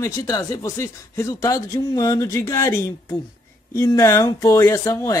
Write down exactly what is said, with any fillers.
Prometi trazer vocês resultado de um ano de garimpo. E não foi essa moeda.